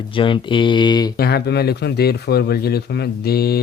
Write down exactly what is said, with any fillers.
joint ए यहाँ पे मैं लिखूँ देयर फोर बोल के लिखूँ मैं दे